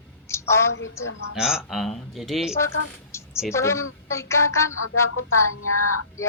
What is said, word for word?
Oh gitu ya Mas. Heeh, jadi sebelum gitu. nikah kan udah aku tanya dia